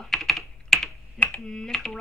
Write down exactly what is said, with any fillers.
Nicaragua.